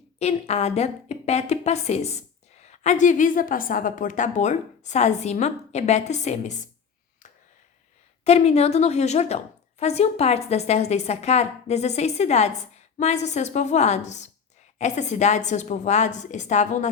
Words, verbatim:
In Adam e Pet Passes. A divisa passava por Tabor, Sazima e Bet-Semes, terminando no Rio Jordão. Faziam parte das terras de Issacar dezesseis cidades, mais os seus povoados. Essas cidades e seus povoados estavam na